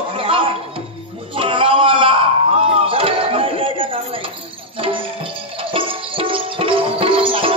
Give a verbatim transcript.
चलनावाला